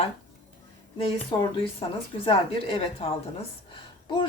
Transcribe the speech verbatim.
Neyi sorduysanız güzel bir evet aldınız. Burada